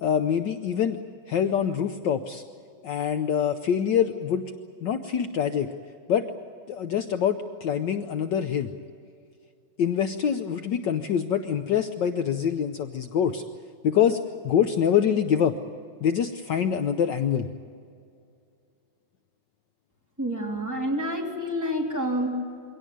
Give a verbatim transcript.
uh, maybe even held on rooftops, and uh, failure would not feel tragic, but just about climbing another hill. Investors would be confused but impressed by the resilience of these goats, because goats never really give up, they just find another angle. Yeah, and I feel like um,